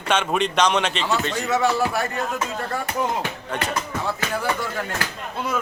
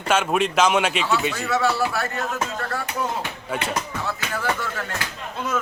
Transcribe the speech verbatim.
তার ভুড়ির দামও নাকি একটু বেশি। আচ্ছা, আমার তিন হাজার দরকার নেই।